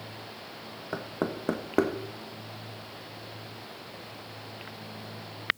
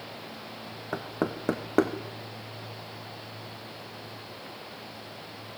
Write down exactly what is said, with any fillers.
(no speech)